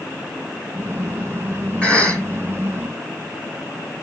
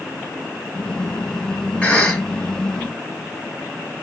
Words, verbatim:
(no speech)